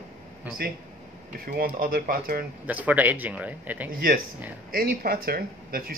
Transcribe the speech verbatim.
You okay. see? If you want other pattern... That's for the edging, right? I think? Yes. Yeah. Any pattern that you